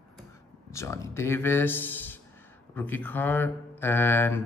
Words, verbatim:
Johnny Davis, rookie card, and